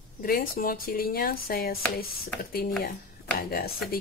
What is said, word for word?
Green small chilinya saya slice seperti ini ya, agak sedikit